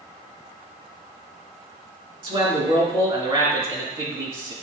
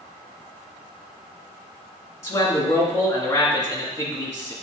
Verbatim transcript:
Swam the whirlpool and the rapids in a fig leaf suit.